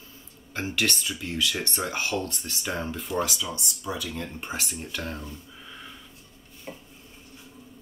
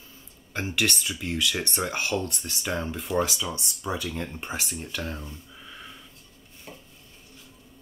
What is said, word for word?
and distribute it so it holds this down before I start spreading it and pressing it down.